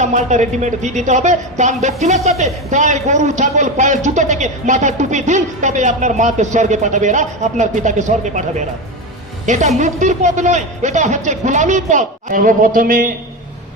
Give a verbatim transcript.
মালটা রেডিমেড দিয়ে দিতে হবে দান দক্ষিণের সাথে। গায়ে গরু ছাগল পায়ের জুতো থেকে মাথার টুপি দিন, তবে আপনার মাকে স্বর্গে পাঠাবে এরা, আপনার পিতাকে স্বর্গে পাঠাবে এরা। এটা মুক্তির পথ নয়, এটা হচ্ছে গোলামির পথ। সর্বপ্রথমে